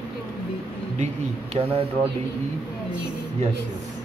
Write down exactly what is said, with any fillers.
D E. Can I draw D E? Yes, yes.